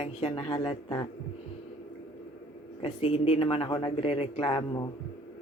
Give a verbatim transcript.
lang siya nahalata. Kasi hindi naman ako nagre-reklamo.